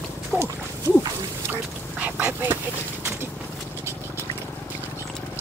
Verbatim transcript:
Oh, uh,